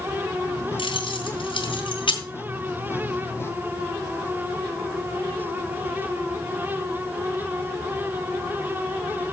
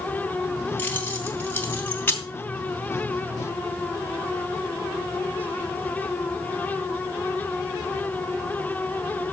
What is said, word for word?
(no speech)